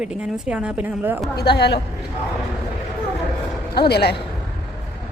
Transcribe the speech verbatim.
Wedding anniversary ആണ്. പിന്നെ നമ്മൾ ഇതായാലോ അത് മതിയല്ലേ?